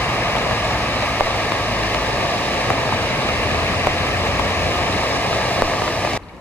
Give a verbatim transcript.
(no speech)